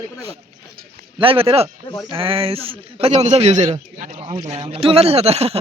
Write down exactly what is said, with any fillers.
live भयो तेरो कति आउँदैछ भ्युजहरू टु मात्रै छ त